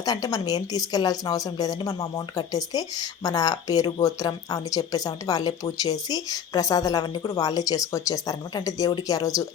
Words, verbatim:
అంటే మనం ఏం తీసుకెళ్లాల్సిన అవసరం లేదండి. మనం అమౌంట్ కట్టేస్తే మన పేరు గోత్రం అవన్నీ చెప్పేసామంటే వాళ్ళే పూజ చేసి ప్రసాదాలు అవన్నీ కూడా వాళ్ళే చేసుకొచ్చేస్తారనమాట. అంటే దేవుడికి ఆ రోజు